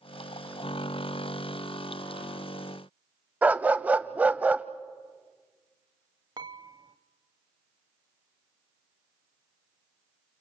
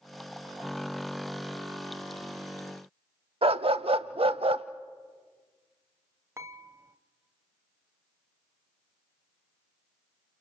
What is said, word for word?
(no speech)